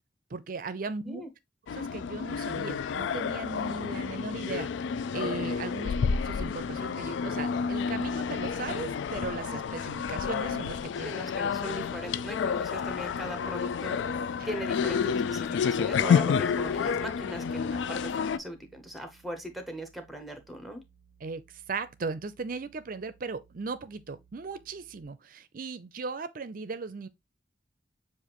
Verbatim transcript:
Porque había muchas Sí. cosas que yo no sabía, no tenía ni la menor idea. Eh, algunos procesos de información que yo o sea, el camino te lo sabes, pero las especificaciones son las que tienes que Ya, son conocer. diferentes, ¿no? Y como decías también, cada producto tiene diferentes especificaciones, no es lo mismo en las máquinas que en la parte farmacéutica. Entonces, a fuercita tenías que aprender tú, ¿no? Exacto, entonces tenía yo que aprender, pero no poquito, muchísimo. Y yo aprendí de los ni